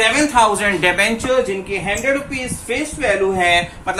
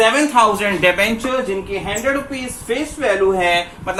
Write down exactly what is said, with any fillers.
seven thousand debenture जिनकी hundred rupees face value है, मतलब